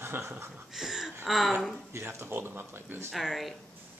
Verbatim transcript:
um, You'd have to hold them up like this. All right.